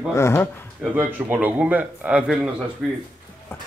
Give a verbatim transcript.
Εδώ εξομολογούμε, αν θέλει να σας πει